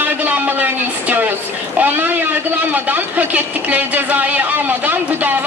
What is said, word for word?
yargılanmalarını istiyoruz. Onlar yargılanmadan, hak ettikleri cezayı almadan bu dava